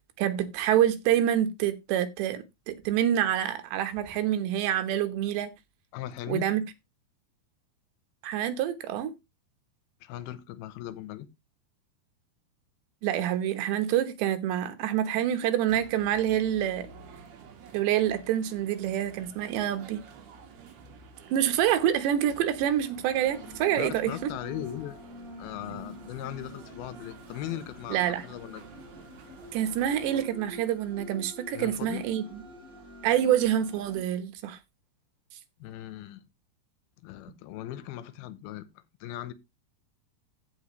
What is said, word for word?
كانت بتحاول دايما ت- ت- ت- ت- تمن على على احمد حلمي ان هي عامله له جميله. احمد وده حلمي. من حنان ترك، اه. مش عنده اللي كانت مع خالد ابو النجا؟ لا يا حبيبي، حنان ترك كانت مع احمد حلمي، وخالد ابو النجا كان معاه اللي هي ال- الولايه الاتنشن دي، اللي هي كان اسمها ايه يا ربي. أنا مش بتفرج على كل الافلام كده، كل الافلام مش بتفرج عليها، بتفرج على لا ايه اتفرجت طيب؟ عليه ليه؟ آه الدنيا عندي دخلت في بعض ليه؟ طب مين اللي كانت لا مع خالد لا، ابو النجا؟ كان اسمها ايه اللي كانت مع خالد ابو النجا؟ مش فاكره كان جيهان اسمها فاضل؟ ايه. ايوه جيهان فاضل، صح. امم آه طب امال مين اللي كان مع فتحي عبد الوهاب؟ الدنيا عندي